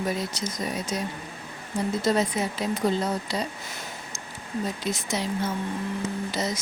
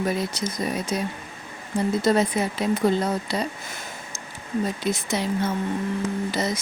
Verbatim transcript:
बड़े अच्छे से आए थे। मंदिर तो वैसे हर टाइम खुला होता है, बट इस टाइम हम दस